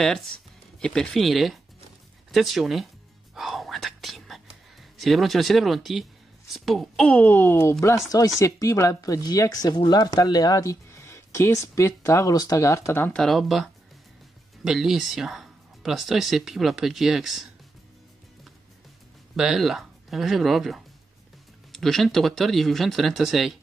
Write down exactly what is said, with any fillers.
E per finire, attenzione. Oh, una tag team. Siete pronti? Non siete pronti? Sp oh, Blastoise e Piplup G X Full Art alleati. Che spettacolo sta carta, tanta roba. Bellissima. Blastoise e Piplup G X. Bella, mi piace proprio. duecentoquattordici duecentotrentasei.